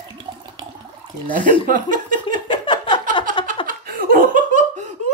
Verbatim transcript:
Kailangan mo.